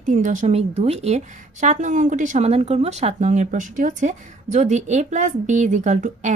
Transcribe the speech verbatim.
তিন দশমিক দুই এর সাত নং অঙ্কটি সমাধান করব। সাত নং এর প্রশ্নটি হচ্ছে যদি a plus b is equal to